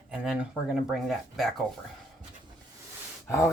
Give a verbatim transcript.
And then we're going to bring that back over. Oh,